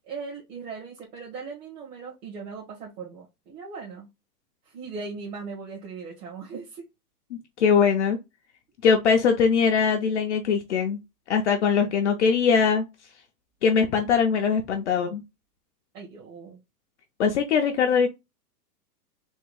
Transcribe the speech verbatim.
Él, Israel, me dice, pero dale mi número y yo me hago pasar por vos. Y ya bueno. Y de ahí ni más me volví a escribir el chavo ese. Qué bueno. Yo para eso tenía a Dylan y a Christian. Hasta con los que no quería que me espantaran, me los espantaban. Ay, Dios. Pues sé que Ricardo